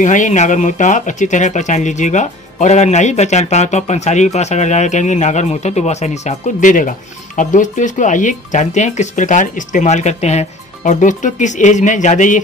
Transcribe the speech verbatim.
यहाँ ये नागर मोता आप अच्छी तरह पहचान लीजिएगा, और अगर नहीं पहचान पाए तो आप पंसारी के पास अगर जाकर कहेंगे नागर मोता तो वो आसानी से आपको दे देगा। अब दोस्तों इसको आइए जानते हैं किस प्रकार इस्तेमाल करते हैं, और दोस्तों किस एज में ज़्यादा ये